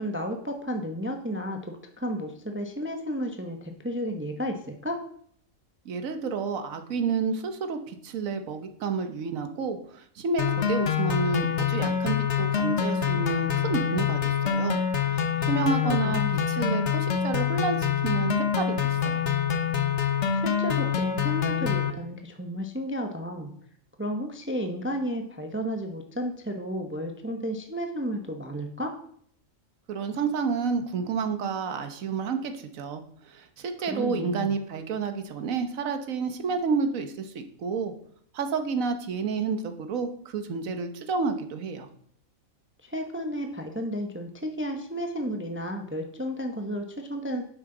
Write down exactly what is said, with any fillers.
좀 나올 법한 능력이나 독특한 모습의 심해생물 중에 대표적인 예가 있을까? 예를 들어 아귀는 스스로 빛을 내 먹잇감을 유인하고 심해 거대 오징어는 아주 약한 빛도 감지할 수 있는 큰 눈을 가졌어요. 투명하거나 빛을 내 포식자를 혼란시키는 해파리도 있어요. 실제로 그런 생물들이 있다는 게 정말 신기하다. 그럼 혹시 인간이 발견하지 못한 채로 멸종된 심해생물도 많을까? 그런 상상은 궁금함과 아쉬움을 함께 주죠. 실제로 그러네. 인간이 발견하기 전에 사라진 심해 생물도 있을 수 있고, 화석이나 디엔에이 흔적으로 그 존재를 추정하기도 해요. 최근에 발견된 좀 특이한 심해생물이나 멸종된 것으로 추정되는